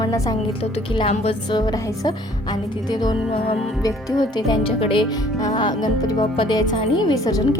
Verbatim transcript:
मला सांगितलं होतं की लांबच राहायचं आणि तिथे दोन व्यक्ती होते, त्यांच्याकडे गणपती बाप्पा द्यायचा आणि विसर्जन